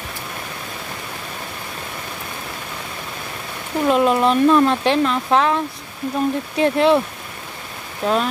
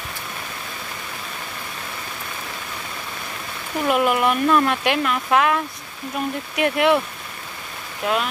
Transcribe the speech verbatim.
Thu lò lò lò nó mà té mà phá trong tiếp tiếp theo. Trời.